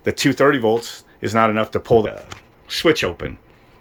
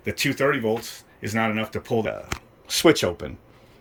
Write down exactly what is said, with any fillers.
the two thirty volts is not enough to pull the switch open.